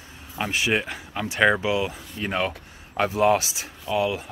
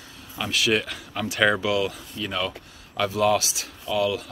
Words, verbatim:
I'm shit, I'm terrible, you know, I've lost all